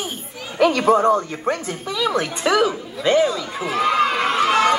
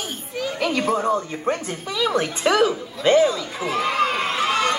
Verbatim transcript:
And you brought all of your friends and family, too. Very cool.